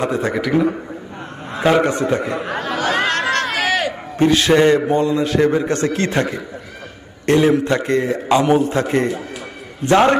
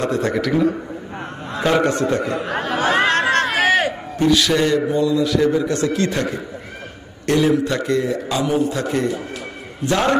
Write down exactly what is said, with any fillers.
হাতে থাকে, ঠিক না? কার কাছে থাকে? পীর সাহেব মৌলানা সাহেবের কাছে কি থাকে? এলেম থাকে, আমল থাকে। যার